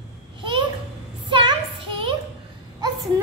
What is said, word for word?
Here, Sam's here. It's